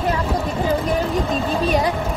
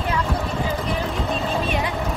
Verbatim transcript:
आपको दिख रहे होंगे ये दीदी भी है